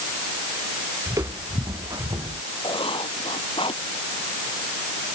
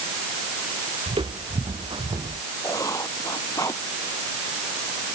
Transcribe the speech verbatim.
(no speech)